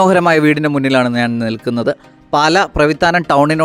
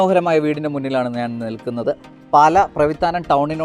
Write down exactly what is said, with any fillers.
മനോഹരമായ വീടിൻ്റെ മുന്നിലാണ് ഞാൻ നിൽക്കുന്നത്. പാല പ്രവിത്താനം ടൗണിനോട്